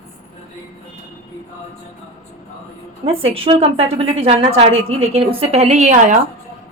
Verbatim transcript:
मैं sexual compatibility जानना चाह रही थी, लेकिन उससे पहले ये आया